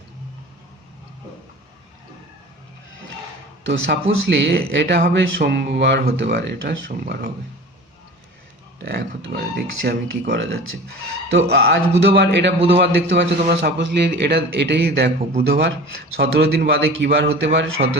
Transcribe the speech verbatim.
তো সাপোজলি এটা হবে সোমবার হতে পারে, এটা সোমবার হবে, এক হতে পারে, দেখছি আমি কি করা যাচ্ছে। তো আজ বুধবার, এটা বুধবার দেখতে পাচ্ছ তোমরা, সাপোজলি এটা এটাই দেখো বুধবার, সতেরো দিন বাদে কী বার হতে পারে, সতেরো